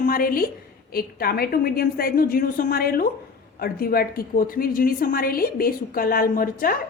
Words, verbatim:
સમારેલી, એક ટામેટું મીડિયમ સાઇઝનું ઝીણું સમારેલું, અડધી વાટકી કોથમીર ઝીણી સમારેલી, બે સૂકા લાલ મરચાં,